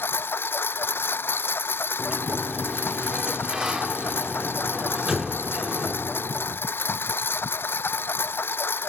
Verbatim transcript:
(no speech)